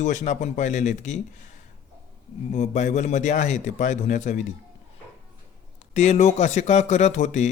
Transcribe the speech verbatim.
वचन आपण पाहिलेले आहेत की बायबलमध्ये आहे ते पाय धुण्याचा विधी. ते लोक असे का करत होते